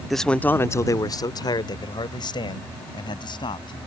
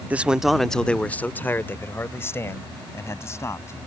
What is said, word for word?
This went on until they were so tired they could hardly stand, and had to stop.